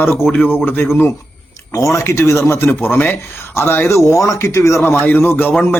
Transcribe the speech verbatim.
ആറ് കോടി രൂപ കൊടുത്തേക്കുന്നു. ഓണക്കിറ്റ് വിതരണത്തിന് പുറമെ, അതായത് ഓണക്കിറ്റ് വിതരണമായിരുന്നു ഗവൺമെന്റ്